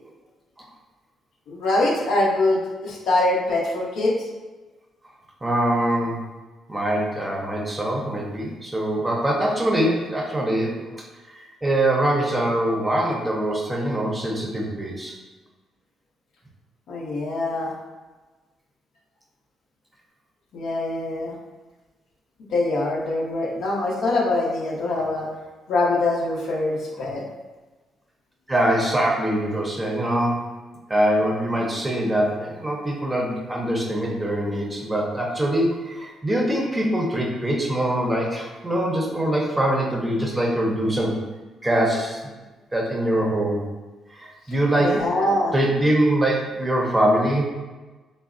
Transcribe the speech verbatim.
Rabbits are good starter pet for kids. Um, might uh, might so might be so, but, but actually actually uh, rabbits are one of the most uh, you know sensitive breeds. Oh yeah, yeah, yeah, yeah. They are. They're great. No, it's not a bad idea to have a rabbit as your favorite pet. Yeah, exactly. Because uh, you know, uh, you might say that uh, you know people un- underestimate their needs, but actually, do you think people treat pets more like you know just more like family to do, just like you do some cats that in your home? Do you like Yeah. treat them like your family?